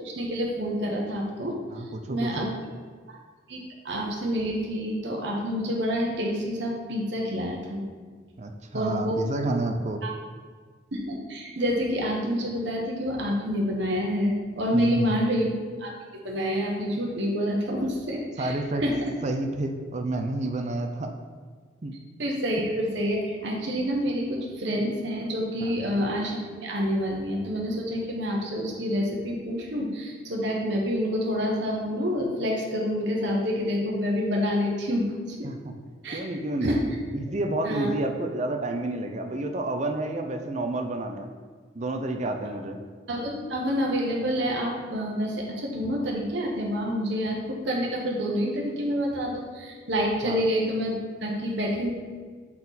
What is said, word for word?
पूछने के लिए फ़ोन करा था हाँ, आपको। पूछो, मैं पूछो। अभी एक आपसे मिली थी, तो आपने मुझे बड़ा ही टेस्टी सा पिज़्ज़ा खिलाया था। अच्छा, और वो पिज़्ज़ा खाना है आपको? जैसे कि आपने मुझे बताया था कि वो आप ही ने बनाया है, और मैं ये हम्म। मान रही हूँ आप ही ने बनाया है, आपने झूठ नहीं बोला था मुझसे। सारे फैक्ट्स सही थे और मैंने ही बनाया था। हम्म, फिर सही है, फिर सही है। एक्चुअली ना मेरी कुछ फ्रेंड्स हैं जो कि हाँ। अ, आज शादी में आने वाली हैं, तो मैंने सोचा कि मैं आपसे उसकी रेसिपी पूछ लूं, सो दैट मैं भी उनको थोड़ा सा वो नो फ्लेक्स करूं उनके सामने कि देखो मैं भी बना लेती हूँ कुछ। क्यों नहीं, क्यों नहीं। इजी है, बहुत हाँ, इजी है, आपको ज्यादा टाइम भी नहीं लगेगा। भैया तो ओवन है या वैसे नॉर्मल बनाना है? दोनों तरीके आते हैं मुझे। अवन अवन अवेलेबल है। आप अ, वैसे अच्छा दोनों तरीके आते हैं, वाह मुझे यार कुक करने का फिर दोनों ही तरीके में बता दो। लाइट हाँ, चली गई तो मैं घर की बेकिंग